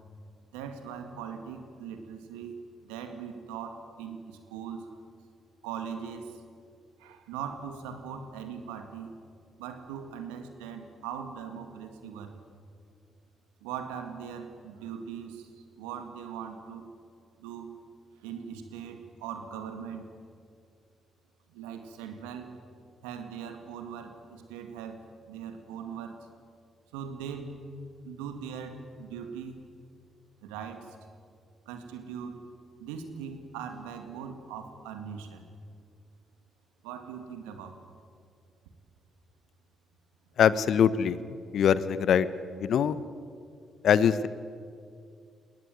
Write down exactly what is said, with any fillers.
That's why politics literacy that we taught in schools, colleges, not to support any party, but to understand how democracy works, what are their duties, what they want to do in state or government, like central have their own work, state have their own works, so they do their duty, rights constitute, these things are backbone of a nation. What do you think about Absolutely, you are saying right. You know, as you said,